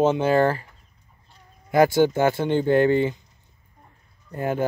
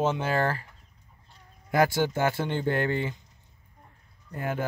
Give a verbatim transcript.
one there. That's it. That's a new baby. And uh,